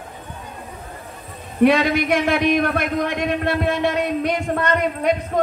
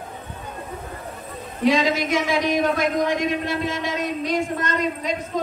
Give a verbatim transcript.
Ya, demikian tadi Bapak Ibu hadirin penampilan dari Miss Maarif Lab School.